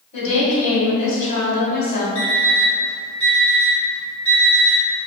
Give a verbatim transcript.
The day came when this child let myself